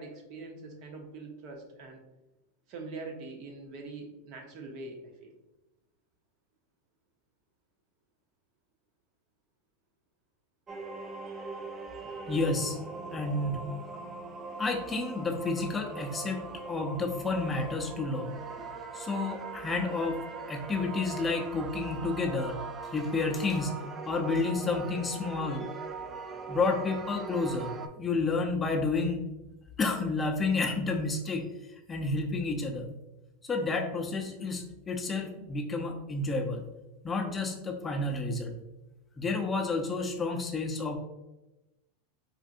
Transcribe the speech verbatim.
experiences kind of build trust and familiarity in very natural way, I feel. Yes, and I think the physical aspect of the fun matters to love. So, hand off activities like cooking together, repair things, or building something small brought people closer. You learn by doing, laughing at the mistake, and helping each other. So that process is itself become enjoyable, not just the final result. There was also a strong sense of